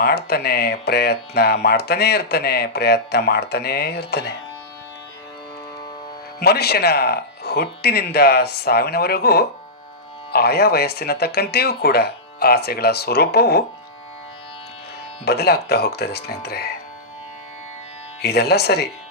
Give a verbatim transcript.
ಮಾಡ್ತಾನೆ ಪ್ರಯತ್ನ ಮಾಡ್ತಾನೇ ಇರ್ತಾನೆ ಪ್ರಯತ್ನ ಮಾಡ್ತಾನೇ ಇರ್ತಾನೆ. ಮನುಷ್ಯನ ಹುಟ್ಟಿನಿಂದ ಸಾವಿನವರೆಗೂ ಆಯಾ ವಯಸ್ಸಿನ ತಕ್ಕಂತೆಯೂ ಕೂಡ ಆಸೆಗಳ ಸ್ವರೂಪವು ಬದಲಾಗ್ತಾ ಹೋಗ್ತದೆ ಸ್ನೇಹಿತರೆ. ಇದೆಲ್ಲ ಸರಿ,